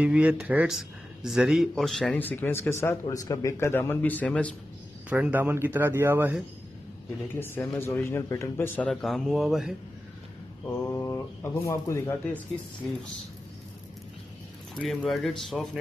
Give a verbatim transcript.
ये थ्रेड्स जरी और shining sequence के साथ, और इसका बैक का दामन भी सेम एज फ्रंट दामन की तरह दिया हुआ है। ये देखिए सेम एज ओरिजिनल पैटर्न पे सारा काम हुआ हुआ है। और अब हम आपको दिखाते हैं इसकी स्लीव्स, फुली एम्ब्रॉयडर्ड सॉफ्ट